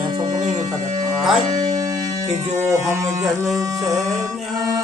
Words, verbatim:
सब नहीं होता था कि जो हम जल से